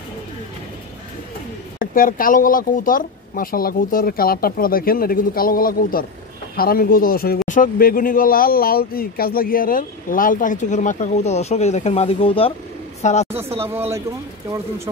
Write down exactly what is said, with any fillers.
এক পেয়ার কালো গলা কবুতর, মাশাআল্লাহ কবুতরের কালারটা আপনারা দেখেন, এটা কিন্তু কালো গলা কবুতর, হারামি কবুতর দর্শক। দর্শক বেগুনি গলা লাল কাজলা গিয়ারের লাল টাকি চোখের মাকড়া কবুতর দর্শক, এই দেখেন মাদি কবুতর। স্যার আসসালামু আলাইকুম, কেমন আছেন?